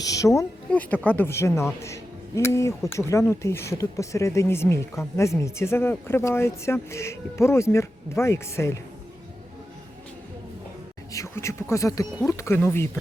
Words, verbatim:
Шон і ось така довжина. І хочу глянути, що тут посередині змійка. На змійці закривається. І по розмір два ікс ель. Ще хочу показати куртки нові.